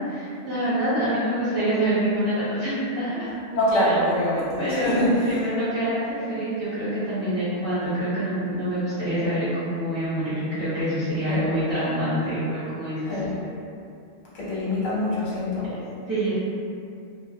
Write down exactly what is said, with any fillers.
La verdad, a mí no me gustaría saber ninguna de las dos. No, claro, obviamente. Pero si me tocara preferir, yo creo que también el cuándo, creo que no, no me gustaría saber cómo me voy a morir. Creo que eso sería algo muy traumante, igual como dices. Sí, que te limita mucho, siento. Sí,